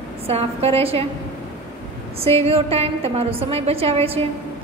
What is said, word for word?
સાફ કરે છે. સેવ યોર ટાઈમ, તમારો સમય બચાવે છે.